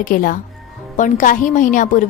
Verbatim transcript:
केला, पण काही महिन्यापूर्वी